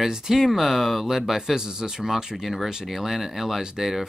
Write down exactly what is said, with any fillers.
As a team uh, led by physicists from Oxford University, Atlanta analyzed data